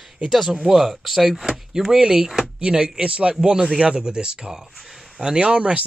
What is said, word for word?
It doesn't work. So you really, you know, it's like one or the other with this car. And the armrest